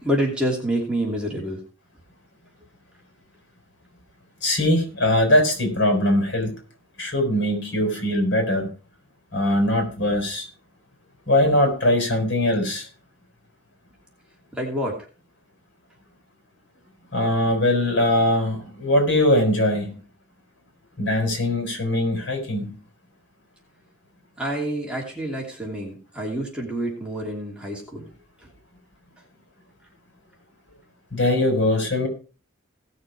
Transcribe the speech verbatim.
but it just make me miserable. See, uh, that's the problem. Health should make you feel better, uh, not worse. Why not try something else? Like what? Uh, well, uh, what do you enjoy? Dancing, swimming, hiking? I actually like swimming. I used to do it more in high school. There you go. Swimming